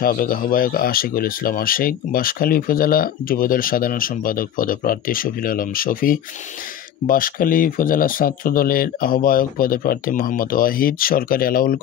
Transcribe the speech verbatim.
সাবেক আহ্বায়ক আশিকুল ইসলাম আশিক, বাঁশখালী উপজেলা যুবদল সাধারণ সম্পাদক পদপ্রার্থী শফিল আলম শফি, বাঁশখালী উপজেলা ছাত্র দলের আহ্বায়ক পদপ্রার্থী মোহাম্মদ ওয়াহিদ, সরকারি আলাউল